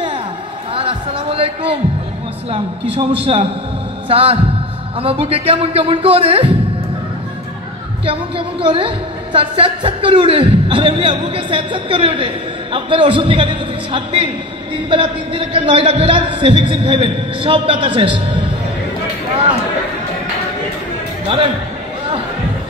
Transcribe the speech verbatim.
Sir আসসালামু আলাইকুম। ওয়ালাইকুম আসসালাম। কি সমস্যা? স্যার আমার বুকে কেমন কেমন করে। কেমন কেমন করে? স্যার স্যাঁত স্যাঁত করে উঠে। আরে মিয়া বুকে স্যাঁত স্যাঁত করে উঠে। আপনার ওষুধ নিয়ে কাটিয়ে দিচ্ছি সাত দিন তিন বেলা তিন দিন একটা নয়টা করে সেফিক্সিন খাইবেন, সব ব্যথা শেষ। ধরেন